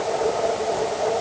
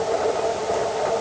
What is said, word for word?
(no speech)